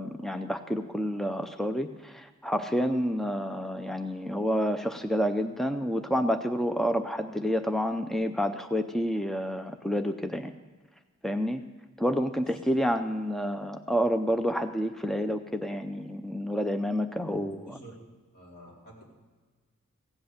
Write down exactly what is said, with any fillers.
يعني باحكي له كل اسراري حرفيا. آه، يعني هو شخص جدع جدا، وطبعا بعتبره اقرب حد ليا طبعا ايه بعد اخواتي آه، الولاد وكده يعني. فاهمني؟ انت برضه ممكن تحكي لي عن آه، اقرب برضه حد ليك في العيلة وكده يعني، من ولاد عمامك او... بص، آه، حتى